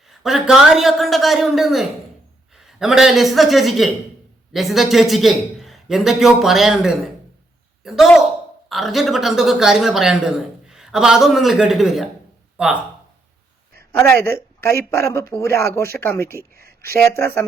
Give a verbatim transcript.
പക്ഷെ കാര്യമാക്കേണ്ട കാര്യമുണ്ടെന്ന്. നമ്മുടെ ലസിത ചേച്ചിക്ക് ലസിത ചേച്ചിക്ക് എന്തൊക്കെയോ പറയാനുണ്ടെന്ന്, എന്തോ അർജന്റ് പെട്ട എന്തൊക്കെ കാര്യങ്ങൾ പറയാനുണ്ടെന്ന്. അപ്പോൾ അതൊന്നും നിങ്ങൾ കേട്ടിട്ട് വരിക. ആ അതായത് കൈപ്പറമ്പ് പൂരാഘോഷ കമ്മിറ്റി ക്ഷേത്ര